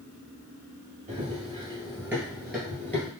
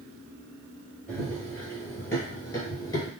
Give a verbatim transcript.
(no speech)